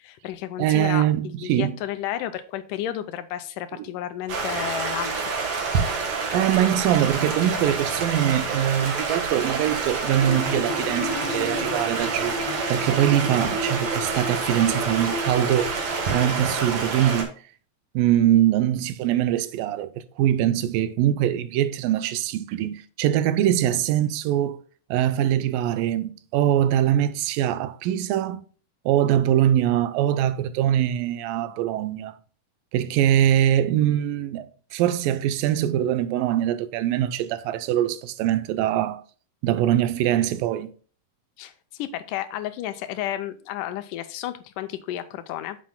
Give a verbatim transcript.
Perché considera Ehm, il sì. biglietto dell'aereo per quel periodo potrebbe essere particolarmente alto. Eh, ma insomma, perché comunque le persone, ehm, più che altro magari to- vengono via da Firenze per arrivare da giù, perché poi lì fa, cioè quest'estate a Firenze fa un caldo veramente assurdo, quindi mm, non si può nemmeno respirare, per cui penso che comunque i biglietti erano accessibili. C'è da capire se ha senso eh, farli arrivare o da Lamezia a Pisa o da Bologna o da Crotone a Bologna, perché mm, forse ha più senso Crotone-Bologna, dato che almeno c'è da fare solo lo spostamento da, da Bologna a Firenze poi. Sì, perché alla fine, se, ed è- alla fine se sono tutti quanti qui a Crotone,